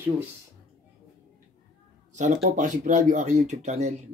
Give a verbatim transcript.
shoes. Sana po pakisigurado yung aking YouTube channel.